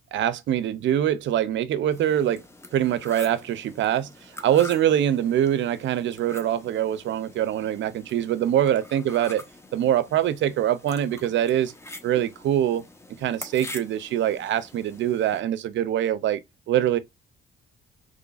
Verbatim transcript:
ask me to do it, to, like, make it with her, like, pretty much right after she passed. I wasn't really in the mood, and I kinda just wrote it off like, "Oh, what's wrong with you? I don't wanna make mac and cheese," but the more that I think about it, the more I'll probably take her up on it because that is really cool and kinda sacred that she, like, asked me to do that, and it's a good way of, like, literally